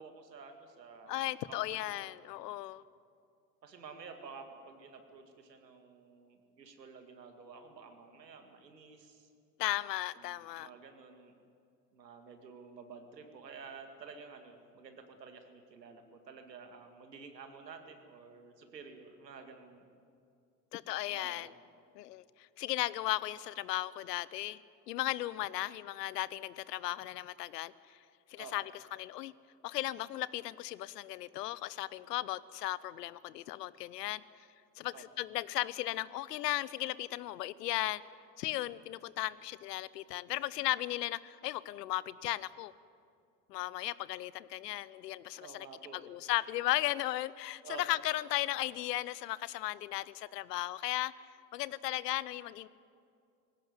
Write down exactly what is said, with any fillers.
Focus sa ano, sa Ay, totoo yan, pagtuturo. oo. Kasi mamaya baka 'pag in-approach ko siya ng usual na ginagawa ko baka mamaya mainis. Tama, Hmm, tama. mga gano'n. Ma medyo ma-bad trip po kaya talagang ano, maganda po talaga kinikilala po talaga ang magiging amo natin or superior, mga gano'ng Totoo yan, bagay. mm. Kasi ginagawa ko yan sa trabaho ko dati. Yung mga luma na, yung mga dating nagtatrabaho na ng matagal, sinasabi ko Opo. sa kanila, "Uy, okey lang ba kung lapitan ko si boss ng ganito, kausapin ko about sa problema ko dito, about ganyan?" So 'pag Opo. 'pag nagsabi sila ng, "Okey lang, sige lapitan mo, mabait yan." So yun, pinupuntahan ko siya, nilalapitan. Pero 'pag sinabi nila na, "Ay, 'wag kang lumapit diyan, naku, mamaya pagalitan ka niyan, hindi yan Oo basta-basta nga po, eh. nakikipag-usap." 'Di ba gano'n? So Opo. nakakaroon tayo ng idea 'no, sa mga kasamahan din natin sa trabaho kaya maganda talaga 'no, yung maging